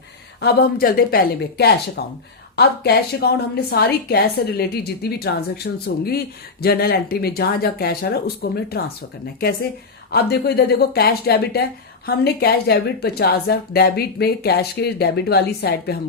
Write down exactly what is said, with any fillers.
अब हम चलते हैं पहले में कैश अकाउंट। अब कैश अकाउंट हमने सारी कैश से रिलेटेड जितनी भी ट्रांजेक्शन होंगी जर्नल एंट्री में जहां जहां कैश आ रहा है उसको हमने ट्रांसफर करना है। कैसे? अब देखो इधर देखो कैश डेबिट है, हमने कैश डेबिट पचास हजार डेबिट में कैश के डेबिट वाली साइड पे हम